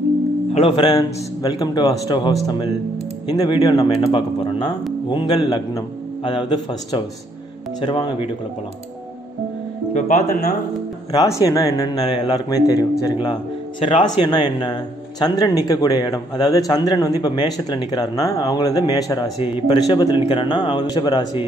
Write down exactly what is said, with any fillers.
Hello friends, welcome to Astro House Tamil. இந்த video நம்ம என்ன பார்க்க போறோம்னா உங்கள் லக்னம் அதாவது ஃபர்ஸ்ட் ஹவுஸ். சரி வாங்க வீடியோக்குள்ள போலாம். இப்போ பார்த்தோம்னா ராசி என்ன என்னன்னு எல்லாருக்குமே தெரியும் சரிங்களா? சரி ராசி என்ன என்ன? சந்திரன் நிற்கக்கூடிய இடம், அதாவது சந்திரன் வந்து இப்போ மேஷத்தில் நிற்கிறாருன்னா அவங்களது மேஷ ராசி, இப்போ ரிஷபத்தில் நிற்கிறாருன்னா அவங்க ரிஷப ராசி,